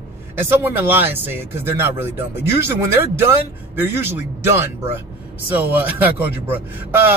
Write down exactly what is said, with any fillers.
And some women lie and say it because they're not really done. But usually when they're done, they're usually done, bruh. So, uh, I called you bruh. Uh,